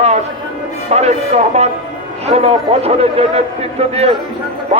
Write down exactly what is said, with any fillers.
তারেক রহমান ষোলো বছরে যে নেতৃত্ব দিয়ে